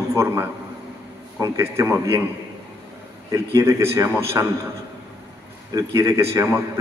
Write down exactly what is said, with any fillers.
conforma con que estemos bien. Él quiere que seamos santos. Él quiere que seamos